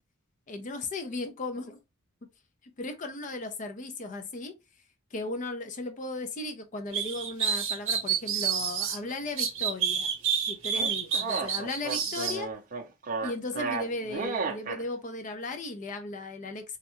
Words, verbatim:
Eh, no sé bien cómo, pero es con uno de los servicios así, que uno, yo le puedo decir y que cuando le digo una palabra, por ejemplo, hablale a Victoria, Victoria es mi hija, entonces, hablale a Victoria, y entonces me debe de, debo, debo poder hablar y le habla el Alexa